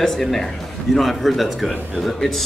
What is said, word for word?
this in there. You know, I've heard that's good, is it? It's